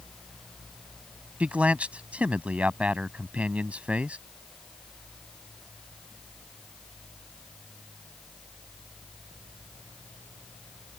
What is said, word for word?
She glanced timidly up at her companion's face.